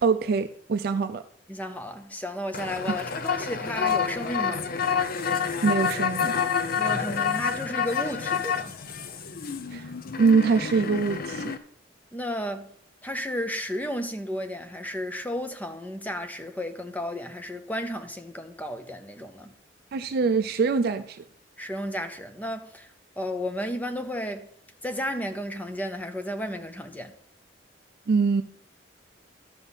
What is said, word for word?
OK，我想好了。你想好了，行，那我先来问了，这个东西它有生命吗？没有生命。没有生命，它就是一个物体，对吗？嗯，它是一个物体。那它是实用性多一点，还是收藏价值会更高一点，还是观赏性更高一点那种呢？它是实用价值。实用价值，那呃，我们一般都会在家里面更常见的，还是说在外面更常见？嗯，